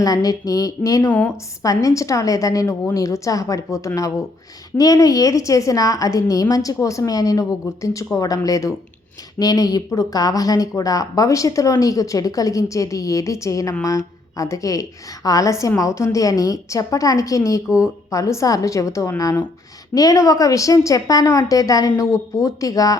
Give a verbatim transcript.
అన్నిటినీ నేను స్పందించటం లేదని నువ్వు నిరుత్సాహపడిపోతున్నావు. నేను ఏది చేసినా అది నీ మంచి కోసమే అని నువ్వు గుర్తుంచుకోవడం లేదు. నేను ఇప్పుడు కావాలని కూడా భవిష్యత్తులో నీకు చెడు కలిగించేది ఏదీ చేయనమ్మా. అందుకే ఆలస్యం అవుతుంది అని చెప్పటానికి నీకు పలుసార్లు చెబుతూ ఉన్నాను. నేను ఒక విషయం చెప్పాను అంటే దాన్ని నువ్వు పూర్తిగా